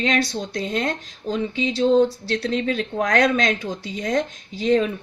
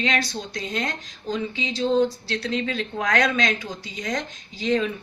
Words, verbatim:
nutrients होते हैं, उनकी जो जितनी भी रिक्वायरमेंट होती है ये उनको